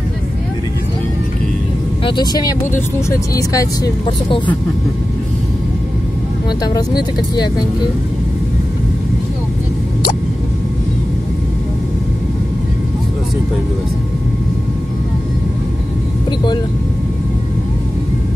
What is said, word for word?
Береги свои ушки. А то всем я буду слушать и искать барсуков. Вот там размыты какие огоньки. Сеть появилась. Прикольно.